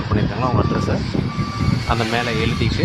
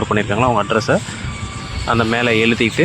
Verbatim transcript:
பண்ணியிருக்காங்களோ அவங்க அட்ரஸை அந்த மேலே எழுதிட்டு